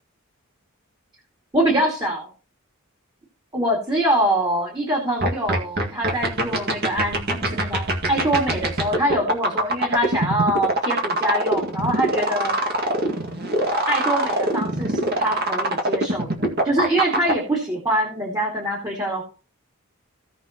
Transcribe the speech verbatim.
我比较少，我只有一个朋友，他在做那个案，就是那个爱多美的时候，他有跟我说，因为他想要添补家用，然后他觉得爱多美的方式是他可以接受的，就是因为他也不喜欢人家跟他推销的